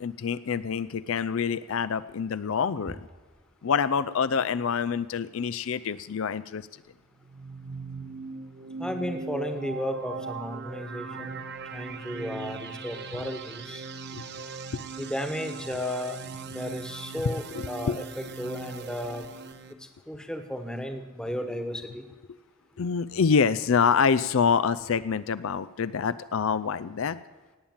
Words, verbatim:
thi- think can really add up in the long run. What about other environmental initiatives you are interested in? I've been following the work of some organization trying to uh, restore coral reefs. The damage uh, there is so uh, effective and uh, it's crucial for marine biodiversity. Mm, yes, uh, I saw a segment about that a while back.